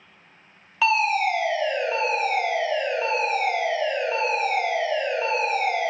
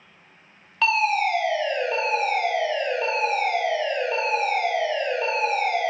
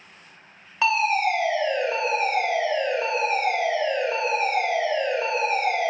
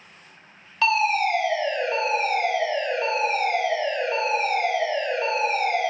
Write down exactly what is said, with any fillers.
(no speech)